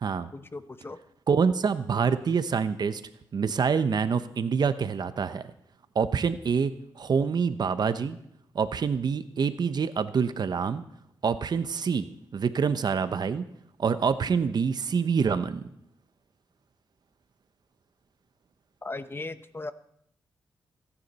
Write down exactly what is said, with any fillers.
हाँ। पूछो पूछो। कौन सा भारतीय scientist missile man of India कहलाता है? Option A Homi Babaji, option B APJ Abdul Kalam, option C Vikram Sarabhai और ऑप्शन डी सीवी रमन। आ, ये थोड़ा